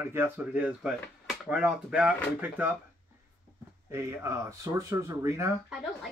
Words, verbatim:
to guess what it is, but right off the bat, we picked up a uh, Sorcerer's Arena. I don't like